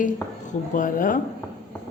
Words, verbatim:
खूप बरं